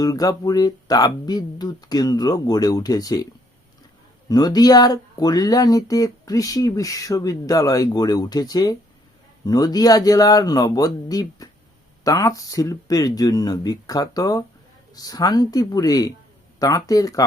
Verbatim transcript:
দুর্গাপুরে তাপবিদ্যুৎ কেন্দ্র গড়ে উঠেছে। নদিয়ার কল্যাণীতে কৃষি বিশ্ববিদ্যালয় গড়ে উঠেছে। নদিয়া জেলার নবদ্বীপ তাঁত শিল্পের জন্য বিখ্যাত। শান্তিপুরে তাঁতের